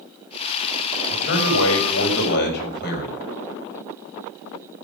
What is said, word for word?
He turned away toward the ledge and cleared it.